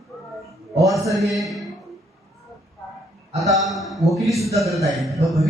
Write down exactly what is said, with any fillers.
Pawar sir हे आता वकिली सुद्धा करत आहेत.